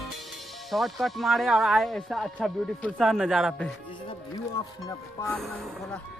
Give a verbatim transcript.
Shortcut मारे और आए ऐसा अच्छा ब्यूटीफुल सा नज़ारा पे। View of Nepal